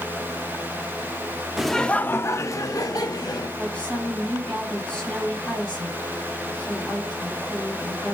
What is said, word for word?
Like some new gathered snowy hyacinth, some outcome cold and